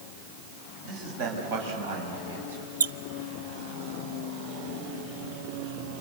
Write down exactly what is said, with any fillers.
This is that question I